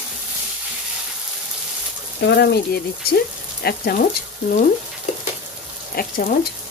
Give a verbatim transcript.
এবার আমি দিয়ে দিচ্ছি এক চামচ নুন, এক চামচ